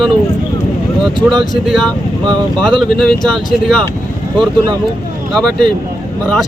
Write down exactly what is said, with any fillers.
చూడాల్సిందిగా మా బాధలు విన్నవించాల్సిందిగా కోరుతున్నాము. కాబట్టి మా రాష్ట్ర